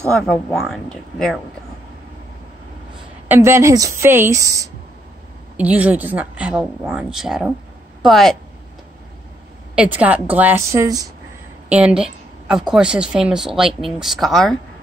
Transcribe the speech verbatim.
Still have a wand. There we go. And then his face, it usually does not have a wand shadow, but it's got glasses, and of course his famous lightning scar.